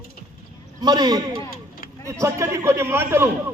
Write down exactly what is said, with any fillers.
మరి ఈ చక్కటి కొన్ని మాటలు